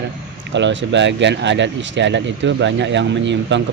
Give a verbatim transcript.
Kalau sebagian adat istiadat itu banyak yang menyimpang ke